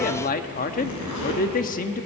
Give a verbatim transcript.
and light-hearted, or did they seem to